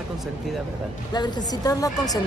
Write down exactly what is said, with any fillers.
consentida, ¿verdad? La Virgencita es la consentida.